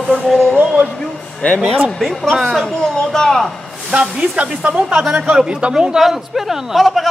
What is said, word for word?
motor do Bololô hoje, viu? É mesmo? Então, tá bem próximo do Bololô da, da Bis, que a Bis tá montada, né, Cauê? A Bis tá montada, esperando lá. Fala pra